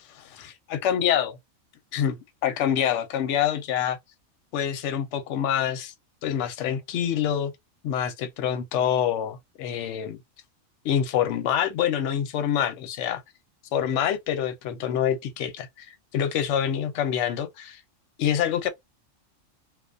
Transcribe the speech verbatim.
Ha cambiado, ha cambiado, ha cambiado, ya puede ser un poco más, pues más tranquilo, más de pronto eh, informal, bueno, no informal, o sea, formal, pero de pronto no etiqueta. Creo que eso ha venido cambiando y es algo que